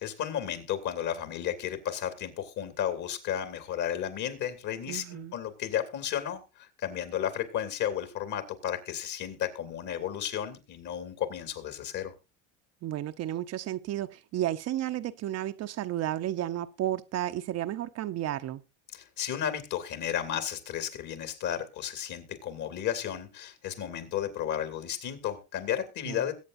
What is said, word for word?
Es buen momento cuando la familia quiere pasar tiempo junta o busca mejorar el ambiente. Reinicie Ujú. con lo que ya funcionó, cambiando la frecuencia o el formato para que se sienta como una evolución y no un comienzo desde cero. Bueno, tiene mucho sentido. ¿Y hay señales de que un hábito saludable ya no aporta y sería mejor cambiarlo? Si un hábito genera más estrés que bienestar o se siente como obligación, es momento de probar algo distinto. Cambiar Ok. actividades